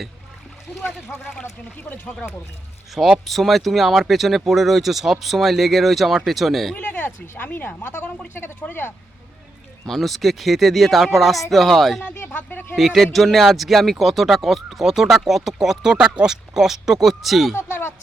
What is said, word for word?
সব সময় তুমি আমার পেছনে পড়ে রয়েছো, সব সময় লেগে রয়েছো আমার পেছনে। তুই লেগে আছিস, আমি না। মাথা গরম করিস না, সরে যা। মানুষকে খেতে দিয়ে তারপর আসতে হয়। পেটের জন্য আজকে আমি কতটা কতটা কত কতটা কষ্ট করছি।